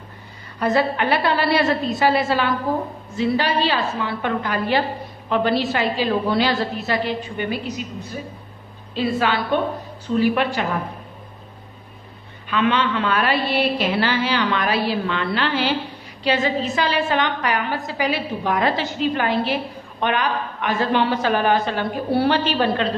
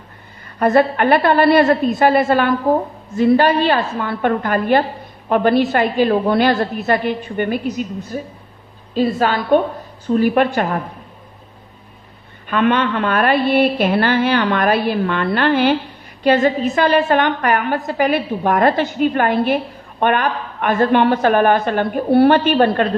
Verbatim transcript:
हज़रत अल्लाह ताला ने हज़रत ईसा अलैहिस्सलाम को जिंदा ही आसमान पर उठा लिया और बनी इसराइल के लोगों ने हज़रत ईसा के छुबे में किसी दूसरे इंसान को सूली पर चढ़ा दिया। हम हमारा ये कहना है, हमारा ये मानना है कि हज़रत ईसा अलैहिस्सलाम क़यामत से पहले दोबारा तशरीफ़ लाएंगे और आप हज़रत मोहम्मद सल्लल्लाहु अलैहि वसल्लम के उम्मती बनकर